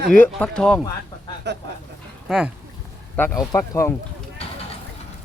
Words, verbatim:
เอื้อฟักทองฮะตักเอาฟักทอง